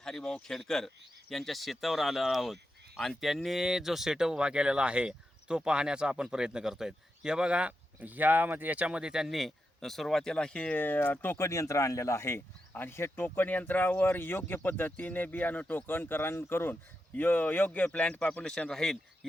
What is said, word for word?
हरिभाऊ खेडकर यांच्या शेतावर आलो आहोत आणि त्यांनी जो सेटअप उभा केलेला आहे तो पाहण्याचा आपण प्रयत्न करतो आहेत. हे बघा, ह्यामध्ये याच्यामध्ये त्यांनी सुरुवातीला हे टोकन यंत्र आणलेलं आहे आणि हे टोकन यंत्रावर योग्य पद्धतीने बियाणं टोकन करण करून यो योग्य प्लांट पॉप्युलेशन राहील